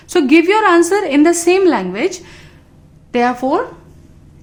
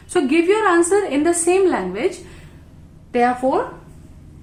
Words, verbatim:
So give your answer in the same language. Therefore,